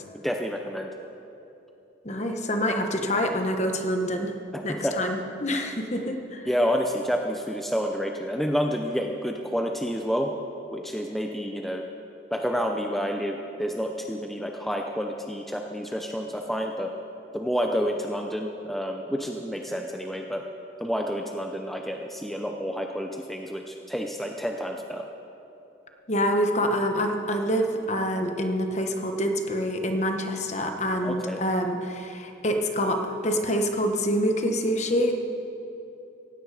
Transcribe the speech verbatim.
Would definitely recommend. Nice. I might have to try it when I go to London next time. Yeah, honestly, Japanese food is so underrated. And in London, you get good quality as well, which is maybe, you know, like around me where I live, there's not too many like high quality Japanese restaurants, I find. But the more I go into London, um, which makes sense anyway, but the more I go into London, I get to see a lot more high quality things, which taste like ten times better. Yeah, we've got, um, I, I live um, in a place called Didsbury in Manchester, and okay. um, it's got this place called Zumuku Sushi.